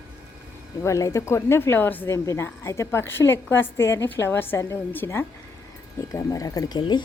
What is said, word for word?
ఇవాళ అయితే కొన్ని ఫ్లవర్స్ దింపిన, అయితే పక్షులు ఎక్కువ వస్తాయని ఫ్లవర్స్ అన్నీ ఉంచిన. ఇక మరి అక్కడికి వెళ్ళి